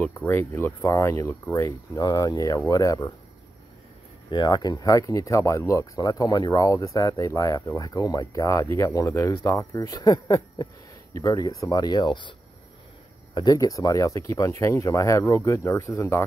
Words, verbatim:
look great, you look fine, you look great. No, yeah, whatever. Yeah, I can, how can you tell by looks? When I told my neurologist that, they laughed. They're like, oh my God, you got one of those doctors? You better get somebody else. I did get somebody else. They keep on changing them. I had real good nurses and doctors.